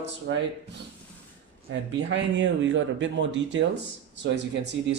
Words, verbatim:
right? And behind here we got a bit more details. So as you can see, these